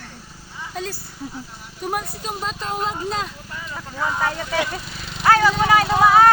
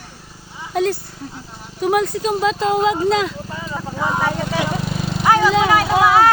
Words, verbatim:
Alis. Tumalsik ang bato, wag na. Pagwan tayo, te. Ay, wag mo na itumaan.